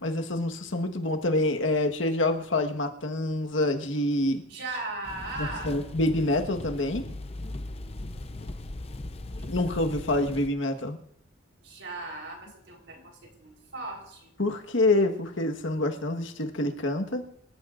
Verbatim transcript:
Mas essas músicas são muito boas também. É, você já ouviu falar de Matanza, de nossa, Já! Baby Metal também? Nunca ouviu falar de Baby Metal. Já, mas eu tenho um preconceito muito forte. Por quê? Porque você não gosta tanto do estilo que ele canta?